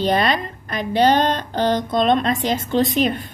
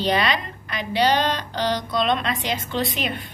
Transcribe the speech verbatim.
Kemudian ada uh, kolom A S I eksklusif.